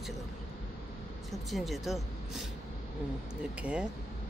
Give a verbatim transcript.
지금 척진제도 음, 이렇게